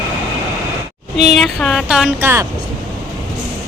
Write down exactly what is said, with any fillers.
นี่นะคะตอนกลับ